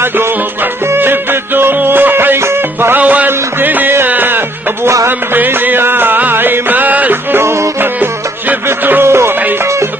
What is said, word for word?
شفت روحي بهوى الدنيا بوهم دنياي مشروطة شفت روحي